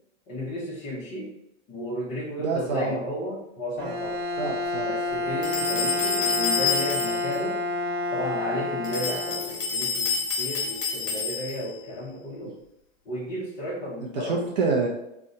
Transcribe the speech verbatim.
ان فينيسيوس يمشي ورودريجو ده يفضل زي ما صعب. هو، هو صعب طبعا. صعب صعب. بس فينيسيوس لو مشي ومبابي لعب مكانه، طبعا عليه البداية أحسن من فينيسيوس كتير، والاستمرارية والكلام ده كله، ويجيب سترايكر انت محترم. شفت